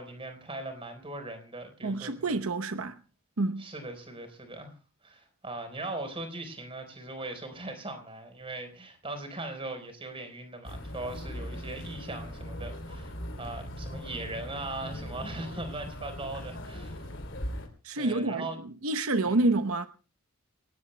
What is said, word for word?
里面拍了蛮多人的，比如哦，是贵说什么，州是吧？嗯是的，是的，是的。啊、你让我说剧情呢，其实我也说不太上来，因为当时看的时候也是有点晕的嘛，主要是有一些意象什么的，啊、什么野人啊，什么乱七八糟的，对，是有点然后意识流那种嗯，吗？